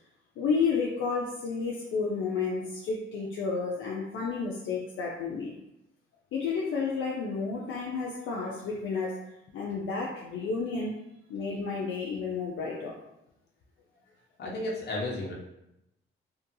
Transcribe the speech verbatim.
We recall silly school moments, strict teachers, and funny mistakes that we made. It really felt like no time has passed between us, and that reunion made my day even more brighter. I think it's amazing